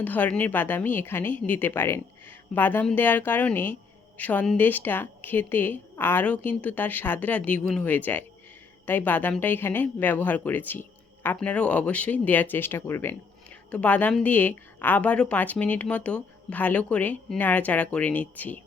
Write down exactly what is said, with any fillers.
ধরনের বাদামই এখানে দিতে পারেন। বাদাম দেওয়ার কারণে সন্দেশটা খেতে আরও কিন্তু তার স্বাদটা দ্বিগুণ হয়ে যায়, তাই বাদামটা এখানে ব্যবহার করেছি। আপনারাও অবশ্যই দেওয়ার চেষ্টা করবেন। তো বাদাম দিয়ে আবারও পাঁচ মিনিট মতো ভালো করে নাড়াচাড়া করে নিচ্ছি।